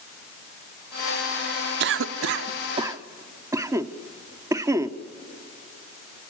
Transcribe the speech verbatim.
(no speech)